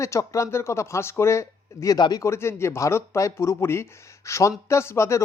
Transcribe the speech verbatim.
চক্রান্তের কথা ফাঁস করে দিয়ে দাবি করেছেন যে ভারত প্রায় পুরোপুরি সন্ত্রাসবাদের